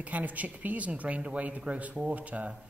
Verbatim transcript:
a can of chickpeas and drained away the gross water.